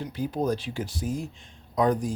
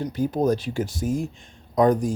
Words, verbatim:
people that you could see are the